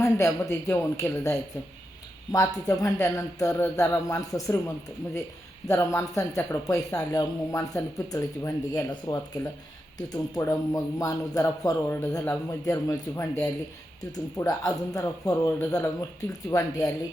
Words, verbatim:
भांड्यामध्ये जेवण केलं जायचं. मातीच्या भांड्यानंतर जरा माणसं श्रीमंत म्हणजे जरा माणसांच्याकडं पैसा आल्यावर मग माणसाने पितळेची भांडी घ्यायला सुरुवात केलं. तिथून पुढं मग माणूस जरा फॉरवर्ड झाला, मग जर्मलची भांडी आली. तिथून पुढं अजून जरा फॉरवर्ड झाला, मग स्टीलची भांडी आली.